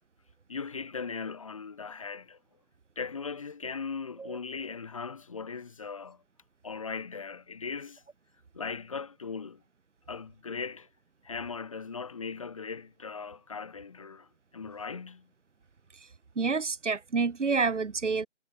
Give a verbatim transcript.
You hit the nail on the head. Technologies can only enhance what is uh, alright there. It is like a tool. A great hammer does not make a great uh, carpenter. Am I right? Yes, definitely, I would say.